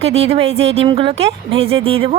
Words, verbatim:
দিয়ে দেবো এই যে এই ডিমগুলোকে ভেজে দিয়ে দেবো।